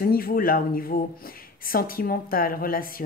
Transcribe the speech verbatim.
Ce niveau-là, au niveau sentimental, relationnel,